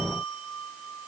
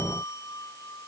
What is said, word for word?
(no speech)